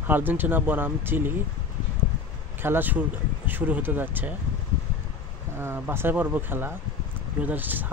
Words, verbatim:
Argentina বনাম chilli খেলা শুরু শুরু হতে যাচ্ছে, বাছাই পর্ব খেলা দুই হাজার